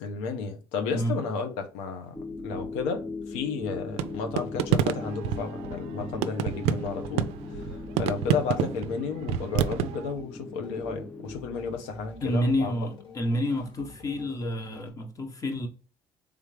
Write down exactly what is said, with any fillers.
المنيا، طب يا اسطى ما امم انا هقول لك، ما لو كده في مطعم كاتشب فاتح عندكم فرع، المطعم ده اللي بجيب منه على طول. فلو كده ابعت لك المنيو وبجربه كده وشوف، قول لي ايه رايك، وشوف المنيو بس حالا كده المنيو وعبرك. المنيو مكتوب فيه ال- مكتوب فيه